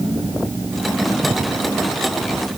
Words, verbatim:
(no speech)